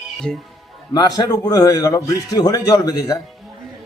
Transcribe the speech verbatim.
মাসের উপরে হয়ে গেল, বৃষ্টি হলেই জল বেঁধে যায়।